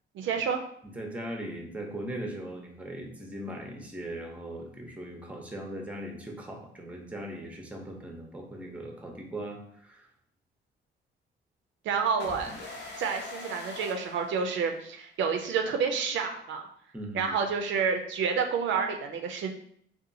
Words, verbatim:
你先说。你在家里，在国内的时候，你可以自己买一些，然后比如说有烤箱在家里去烤，整个家里也是香喷喷的，包括那个烤地瓜。然后我在新西兰的这个时候，就是有一次就特别傻嘛，然后嗯就是觉得公园里的那个是